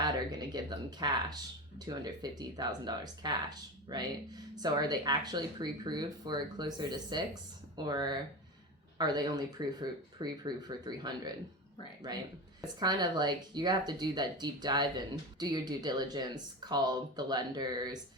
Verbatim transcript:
are going to give them cash, two hundred fifty thousand dollars cash, right? So are they actually pre-approved for closer to six, or are they only pre-approved for three hundred? Right. Right. It's kind of like you have to do that deep dive and do your due diligence, call the lenders,